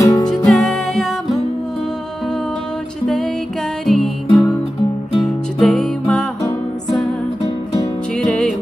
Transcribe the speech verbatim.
Te dei amor, te dei carinho, te dei uma rosa, tirei